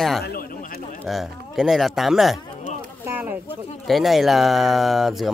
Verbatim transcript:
À. À, cái này là tám này. Cái này là rửa